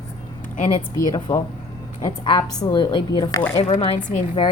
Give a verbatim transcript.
And it's beautiful. It's absolutely beautiful. It reminds me very